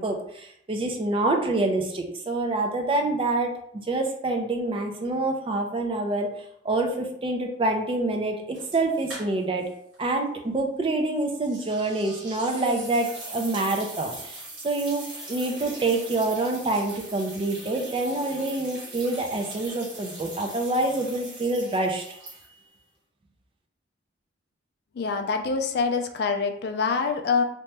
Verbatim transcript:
book, which is not realistic. So rather than that, just spending maximum of half an hour or fifteen to twenty minutes itself is needed. And book reading is a journey, it's not like that a marathon. So you need to take your own time to complete it, then only you feel the essence of the book. Otherwise, it will feel rushed. Yeah, that you said is correct. Where uh,